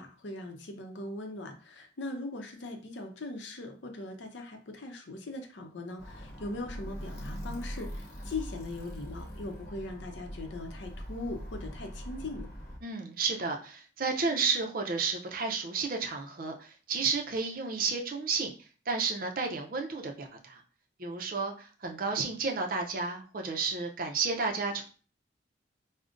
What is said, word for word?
会让气氛更温暖。那如果是在比较正式或者大家还不太熟悉的场合呢，有没有什么表达方式既显得有礼貌，又不会让大家觉得太突兀或者太亲近呢？嗯，是的，在正式或者是不太熟悉的场合，其实可以用一些中性，但是呢带点温度的表达，比如说很高兴见到大家，或者是感谢大家